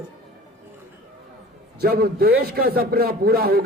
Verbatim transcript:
जब देश का सपना पूरा होगा